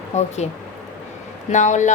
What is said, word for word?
Okay. Now